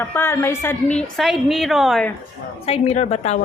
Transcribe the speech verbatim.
Kapal, may side, mi side mirror. Side mirror ba tawag?